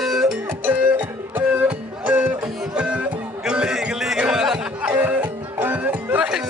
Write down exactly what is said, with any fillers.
Geli, geli gimana?